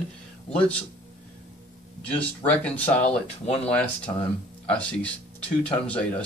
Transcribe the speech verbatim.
Let's just reconcile it one last time. I see two times eight. I